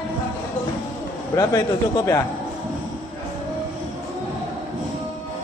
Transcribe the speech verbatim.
Berapa itu, cukup ya?